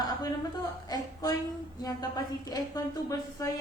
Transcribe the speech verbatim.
Ako naman to, F coin, yung capacity F coin two versus Ryan.